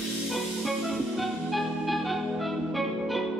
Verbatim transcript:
(no speech)